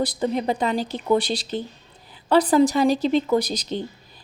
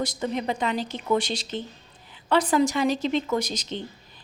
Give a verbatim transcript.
कुछ तुम्हें बताने की कोशिश की और समझाने की भी कोशिश की,